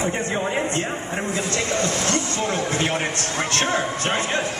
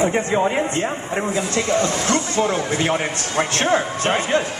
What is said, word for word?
against the audience? Yeah. And then we're going to take a, a group photo with the audience right Sure. Sounds good.